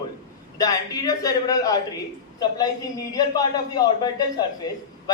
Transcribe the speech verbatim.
The anterior cerebral artery supplies the medial part of the orbital surface